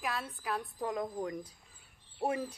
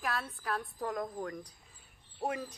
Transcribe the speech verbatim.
ganz, ganz toller Hund. Und